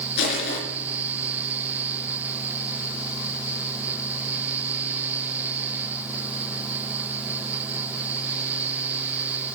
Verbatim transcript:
(no speech)